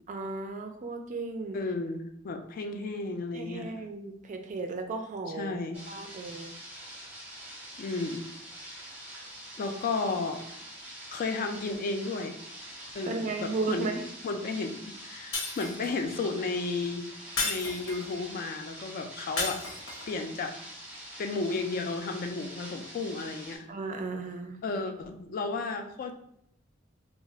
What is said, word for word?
อ๋อคั่วกิ้งเออแบบแห้งๆอะไรแห้เงี้ยงๆเผ็ดๆแล้วก็หอใช่มมากเลยอืมแล้วก็เคยทำกินเองด้วยเออเป็นไงแบบเหมือนเวิร์กไหมเหมือนไปเห็นเหมือนไปเห็นสูตรในใน ยูทูบ มาแล้วก็แบบเขาอะเปลี่ยนจากเป็นหมูอย่างเดียวเราทำเป็นหมูผสมกุ้งอะไรเงี้ยอ่าอ่าเออเราว่าโคตร